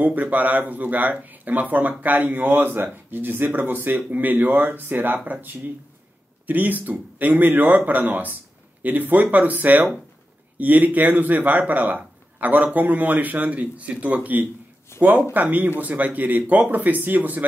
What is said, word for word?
Vou preparar-vos lugar é uma forma carinhosa de dizer para você o melhor será para ti. Cristo tem o melhor para nós. Ele foi para o céu e Ele quer nos levar para lá. Agora, como o irmão Alexandre citou aqui, qual caminho você vai querer? Qual profecia você vai